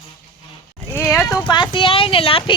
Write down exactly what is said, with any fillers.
એ તું પાછી આવી ને લાફી